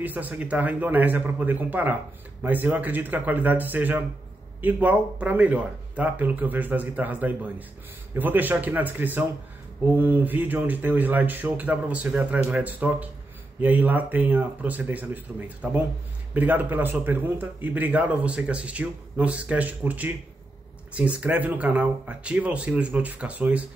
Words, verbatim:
visto essa guitarra indonésia para poder comparar, mas eu acredito que a qualidade seja igual para melhor, tá? Pelo que eu vejo das guitarras da Ibanez. Eu vou deixar aqui na descrição um vídeo onde tem o slideshow que dá para você ver atrás do headstock, e aí lá tem a procedência do instrumento, tá bom? Obrigado pela sua pergunta e obrigado a você que assistiu. Não se esquece de curtir, se inscreve no canal, ativa o sino de notificações